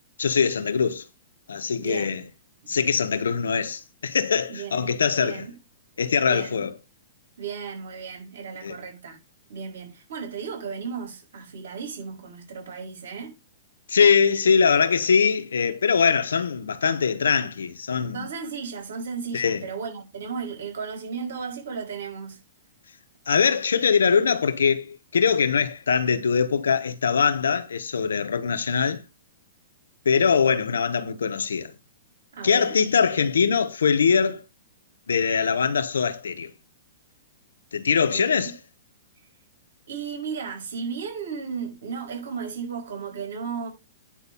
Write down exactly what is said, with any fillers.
Yo soy de Santa Cruz, así que bien. Sé que Santa Cruz no es, aunque está cerca. Bien. Es Tierra bien. del Fuego. Bien, muy bien, era la bien. correcta. Bien, bien. Bueno, te digo que venimos afiladísimos con nuestro país, ¿eh? Sí, sí, la verdad que sí, eh, pero bueno, son bastante tranqui. Son, son sencillas, son sencillas, sí. Pero bueno, tenemos el, el conocimiento básico, lo tenemos. A ver, yo te voy a tirar una porque creo que no es tan de tu época esta banda, es sobre rock nacional, pero bueno, es una banda muy conocida. A ¿Qué ver. artista argentino fue líder de la banda Soda Stereo? ¿Te tiro opciones? Y mira, si bien no es como decís vos, como que no,